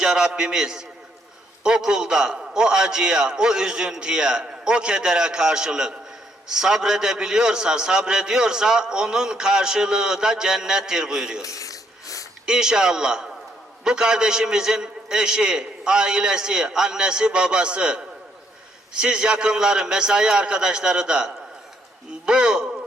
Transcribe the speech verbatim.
Ya Rabbimiz o kulda, o acıya, o üzüntüye, o kedere karşılık sabredebiliyorsa, sabrediyorsa onun karşılığı da cennettir buyuruyor. İnşallah bu kardeşimizin eşi, ailesi, annesi, babası, siz yakınları, mesai arkadaşları da bu